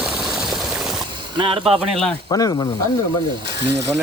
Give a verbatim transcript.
நான் அடுப்பா பண்ணிடலாம். பண்ணுங்க பண்ணுங்க பண்ணுங்க பண்ணுங்க நீங்கள் பண்ண